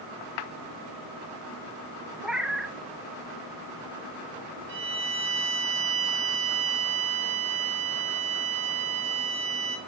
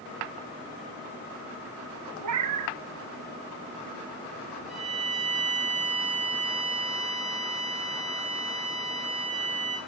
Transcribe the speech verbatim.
(no speech)